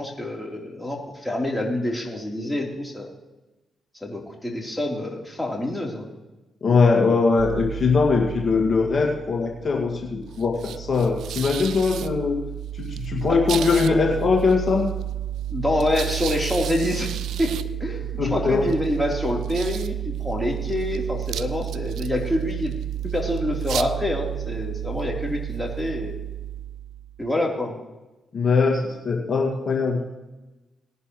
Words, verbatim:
pense que non, pour fermer la lune des Champs-Élysées et tout, ça, ça doit coûter des sommes faramineuses. Hein. Ouais, ouais, ouais. Et puis, non, mais puis le, le rêve pour l'acteur aussi de pouvoir faire ça. T'imagines, toi, de... tu, tu, tu pourrais conduire une F un comme ça? Dans, ouais, sur les Champs-Élysées. Je crois qu'il il va sur le périph', il prend les quais. Enfin, c'est vraiment, il n'y a que lui, plus personne ne le fera après. Hein. C'est vraiment, il n'y a que lui qui l'a fait. Et, et voilà, quoi. Mais ça serait incroyable.